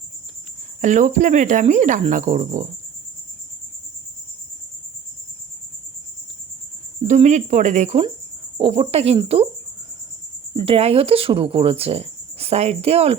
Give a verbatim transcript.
লো ফ্লেমে এটা আমি রান্না করব। দু মিনিট পরে দেখুন ওপরটা কিন্তু ড্রাই হতে শুরু করেছে, সাইড দিয়ে অল্প